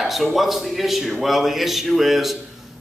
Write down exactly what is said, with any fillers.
So what's the issue? Well, the issue is